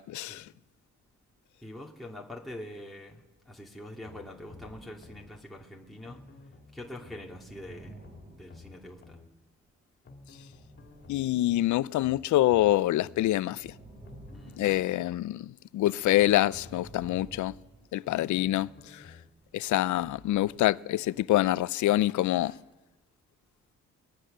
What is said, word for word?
¿Y vos qué onda? Aparte de, así si vos dirías, bueno, te gusta mucho el cine clásico argentino, ¿qué otro género así de, del cine te gusta? Y me gustan mucho las pelis de mafia. Eh, Goodfellas me gusta mucho, El Padrino. Esa, me gusta ese tipo de narración y como